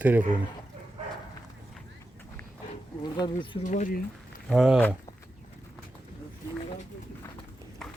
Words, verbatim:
telefonu. Orada bir sürü var ya. Ha.